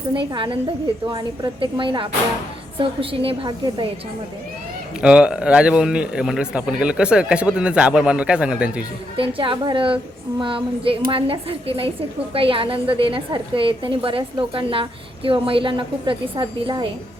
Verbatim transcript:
नाही का आनंद घेतो आणि प्रत्येक महिला आपल्या सहखुशीने भाग घेता याच्यामध्ये. राजाभाऊंनी मंडळ स्थापन केलं, कसं कशा पद्धतीने त्यांचा आभार मानणार, काय सांगाल त्यांच्याविषयी? त्यांचे आभार म्हणजे मानण्यासारखे नाही, खूप काही आनंद देण्यासारखं आहे. त्यांनी बऱ्याच लोकांना किंवा महिलांना खूप प्रतिसाद दिला आहे.